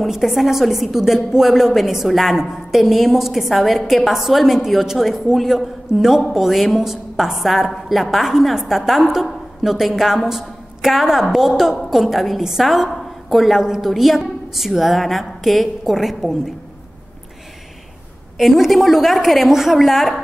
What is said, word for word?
Esa es la solicitud del pueblo venezolano. Tenemos que saber qué pasó el veintiocho de julio. No podemos pasar la página hasta tanto no tengamos cada voto contabilizado con la auditoría ciudadana que corresponde. En último lugar, queremos hablar